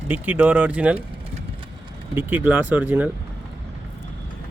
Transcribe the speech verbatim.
Dicky door original, dicky glass original.